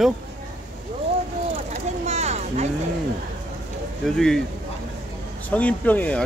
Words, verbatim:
요거 자생마 맛있어요. 음, 여기 성인병에